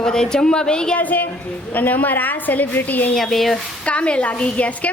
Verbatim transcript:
બધા જમવા બેસી ગયા છે અને અમારા આ સેલિબ્રિટી અહીંયા બે કામે લાગી ગયા છે.